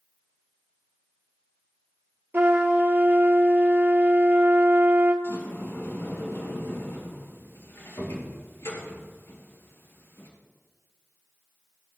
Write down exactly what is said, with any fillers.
(no speech)